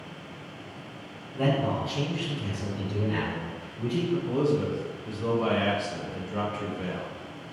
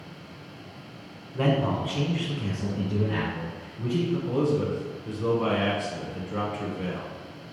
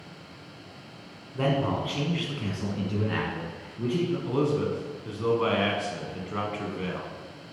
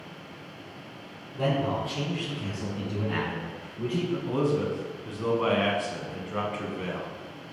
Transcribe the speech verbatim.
That law changed the castle into an apple, which he proposed with, as though by accident, and dropped her veil.